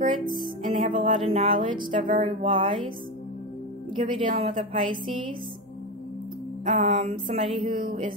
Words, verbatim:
secrets and they have a lot of knowledge. They're very wise. You could be dealing with a Pisces. Um, somebody who is